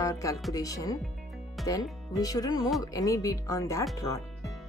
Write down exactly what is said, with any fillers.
our calculation, then we shouldn't move any bead on that rod.